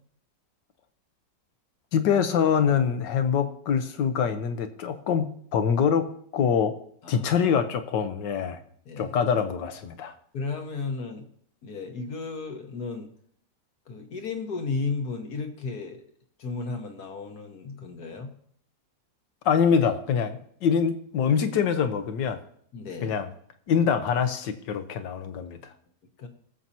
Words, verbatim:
집에서는 해 먹을 수가 있는데 조금 번거롭고 아, 뒤처리가 조금, 예, 좀 예. 까다로운 것 같습니다. 그러면은 예, 이거는 그 일 인분, 이 인분 이렇게 주문하면 나오는 건가요? 아닙니다. 그냥 일 인, 뭐 음식점에서 먹으면 네. 그냥 인당 하나씩 이렇게 나오는 겁니다. 그러니까